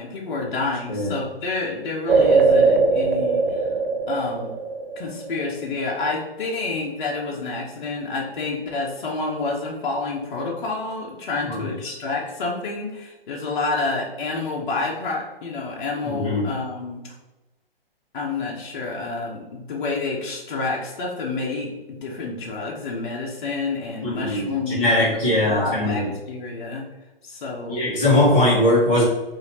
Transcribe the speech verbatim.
and people are dying. Yeah. So there, there really isn't any um, conspiracy there. I think that it was an accident. I think that someone wasn't following protocol, trying mm-hmm. to extract something. There's a lot of animal byproduct, you know, animal. Mm-hmm. Um, I'm not sure um, the way they extract stuff to make different drugs and medicine and mm-hmm. mushrooms. Genetic, yeah, kind of bacteria. So yeah, because at one point where it was